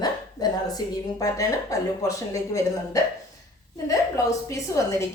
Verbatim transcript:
Banarasi weaving pattern പല്ലു പോർഷനിലേക്ക് വരുന്നുണ്ട്. ഇതിൻ്റെ ബ്ലൗസ് പീസ് വന്നിരിക്കുന്നത്